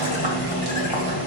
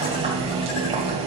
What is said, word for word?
(no speech)